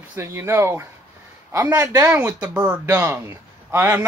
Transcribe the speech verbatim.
then you know I'm not down with the bird dung. I am not